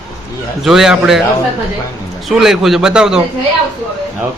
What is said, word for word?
જોઈએ આપણે શું લખ્યું છે બતાવ તો.